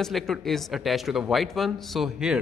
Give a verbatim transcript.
selected is attached to the white one. So here